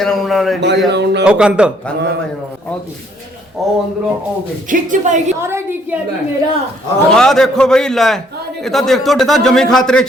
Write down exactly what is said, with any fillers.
ਉਹ ਕੰਧ ਖਿੱਚ ਪਾਏਗੀ। ਆ ਦੇਖੋ ਬਈ ਲੈ, ਇਹ ਤਾਂ ਦੇਖ ਤੁਹਾਡੇ ਤਾਂ ਜਮੇ ਖਾਤਰੇ